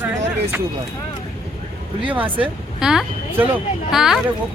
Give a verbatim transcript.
Waste होगा। खुलिए वहाँ से। हाँ चलो। हाँ